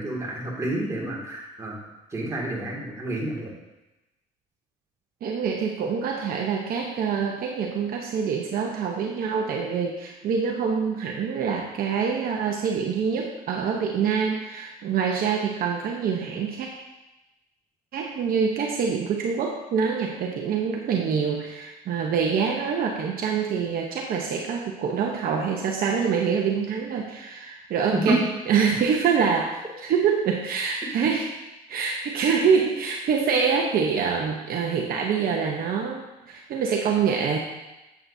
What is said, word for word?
ưu đãi hợp lý để mà uh, triển khai cái đề án này, anh nghĩ như vậy. Em nghĩ thì cũng có thể là các ờ, các nhà cung cấp xe điện sẽ đấu thầu với nhau, tại vì Vin nó không hẳn là cái ờ, xe điện duy nhất ở Việt Nam. Ngoài ra thì còn có nhiều hãng khác khác như các xe điện của Trung Quốc nó nhập về Việt Nam rất là nhiều. À, về giá nó rất là cạnh tranh thì ờ, chắc là sẽ có một cuộc đấu thầu hay sao sao đó, nhưng mà em nghĩ là Vin thắng thôi. Rồi ok, tiếp đó là cái cái cái xe á thì ờ, ờ, hiện tại bây giờ là nó nếu mà xe công nghệ